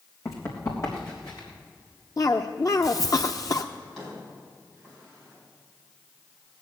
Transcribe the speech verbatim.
No, no.